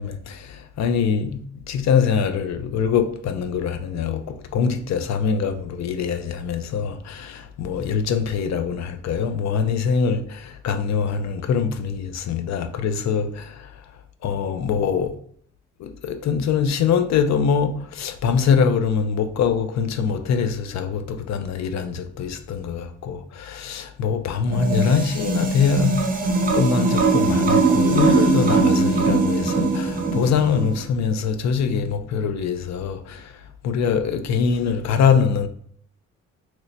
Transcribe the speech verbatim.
아니 직장생활을 월급 받는 거로 하느냐고 공직자 사명감으로 일해야지 하면서 뭐 열정페이라고나 할까요? 무한희생을 강요하는 그런 분위기였습니다. 그래서 어 뭐 저는 신혼 때도 뭐 밤새라 그러면 못 가고 근처 모텔에서 자고 또 그 다음날 일한 적도 있었던 것 같고 뭐 밤 한 열한 시나 돼야 끝난 적도 많았고 일요일도 나가서 일하고 해서 보상은 없으면서 조직의 목표를 위해서 우리가 개인을 갈아넣는